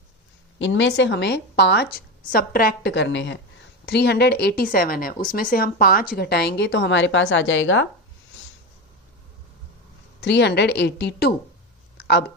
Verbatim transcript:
इनमें से हमें पाँच सब्ट्रैक्ट करने हैं। तीन सौ सत्तासी है, उसमें से हम पाँच घटाएंगे तो हमारे पास आ जाएगा तीन सौ बयासी। अब